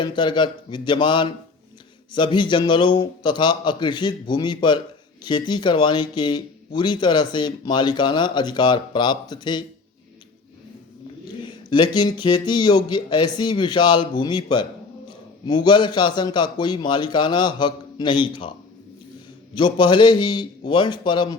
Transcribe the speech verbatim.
अंतर्गत विद्यमान सभी जंगलों तथा अकृषित भूमि पर खेती करवाने के पूरी तरह से मालिकाना अधिकार प्राप्त थे। लेकिन खेती योग्य ऐसी विशाल भूमि पर मुगल शासन का कोई मालिकाना हक नहीं था, जो पहले ही वंश परम